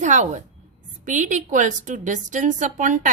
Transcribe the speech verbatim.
धावत. Speed equals to distance upon time.